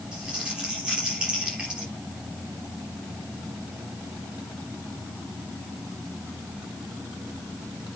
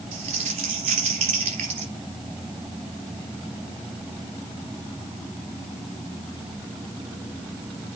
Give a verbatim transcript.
(no speech)